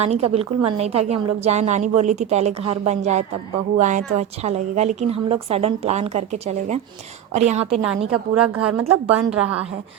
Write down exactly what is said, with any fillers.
नानी का बिल्कुल मन नहीं था कि हम लोग जाएं। नानी बोली थी पहले घर बन जाए तब बहू आए तो अच्छा लगेगा, लेकिन हम लोग सडन प्लान करके चले गए। और यहाँ पे नानी का पूरा घर मतलब बन रहा है।